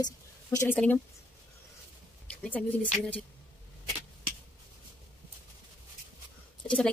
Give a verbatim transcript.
Moisturise करेंगे हम। Next I am using this aloe vera gel, अच्छे से अप्लाई